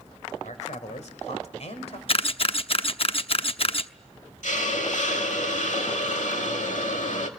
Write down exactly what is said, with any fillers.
Our travelers hot and tough.